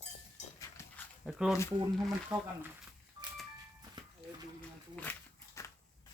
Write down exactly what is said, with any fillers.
โคลนปูนให้มันเข้ากัน